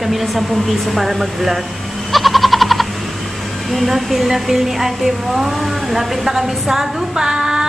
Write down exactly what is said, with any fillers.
Kami ng sampung piso para mag-vlog. Yung lapil-lapil ni ate mo. Lapit na kami sa lupa.